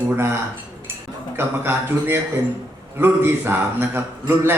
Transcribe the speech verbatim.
บูนากรรมการชุดนี้เป็นรุ่นที่สามนะครับรุ่นแรก